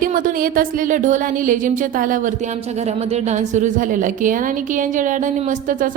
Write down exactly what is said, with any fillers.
मधून येत असलेले ढोल आणि लेझिमच्या तालावरती आमच्या घरामध्ये डान्स सुरू झालेला. कियान आणि कियानच्या डॅडांनी मस्तच